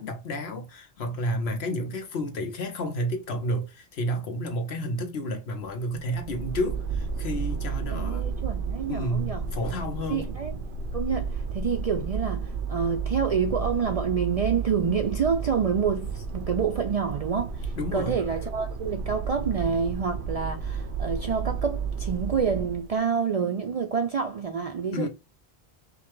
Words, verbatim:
độc đáo, hoặc là mà cái những cái phương tiện khác không thể tiếp cận được, thì đó cũng là một cái hình thức du lịch mà mọi người có thể áp dụng trước khi cho nó Ê, chuẩn đấy nhở ừm, ông nhở. phổ thông hơn. Xịn đấy, công nhận. Thế thì kiểu như là ờ, theo ý của ông là bọn mình nên thử nghiệm trước cho mới một, một cái bộ phận nhỏ đúng không? Đúng Có rồi. thể là cho du lịch cao cấp này, hoặc là ờ, cho các cấp chính quyền cao lớn, những người quan trọng chẳng hạn, ví dụ Ừm.